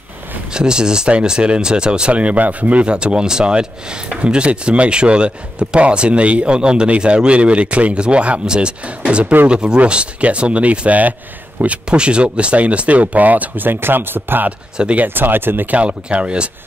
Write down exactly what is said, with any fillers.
So this is the stainless steel insert I was telling you about. If we move that to one side, we just need to make sure that the parts in the on, underneath there are really really clean, because what happens is there's a build-up of rust gets underneath there, which pushes up the stainless steel part, which then clamps the pad so they get tight in the caliper carriers.